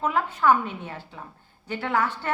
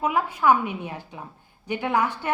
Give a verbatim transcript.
করলাম, সামনে নিয়ে আসলাম, যেটা লাস্টে